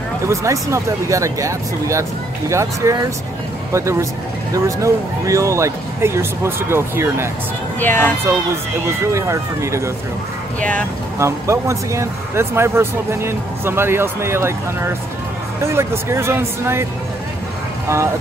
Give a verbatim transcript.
It was nice enough that we got a gap, so we got we got stairs, but there was there was no real like, hey, you're supposed to go here next. Yeah. Um, so it was it was really hard for me to go through. Yeah. Um, but once again, that's my personal opinion. Somebody else may like unearth. I really like the scare zones tonight. Uh,